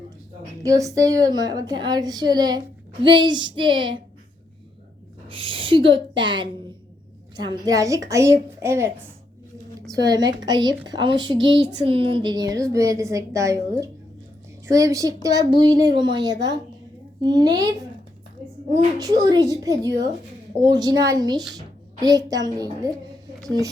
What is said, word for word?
Gösteriyorum. Bakın arkadaşlar şöyle. Ve işte şu götten. Tamam, birazcık ayıp. Evet. Söylemek ayıp. Ama şu Gaten'ı deniyoruz. Böyle desek daha iyi olur. Şöyle bir şekli var. Bu yine Romanya'da. Nev on iki euro ediyor. Orijinalmiş. Direkten değildir. Şimdi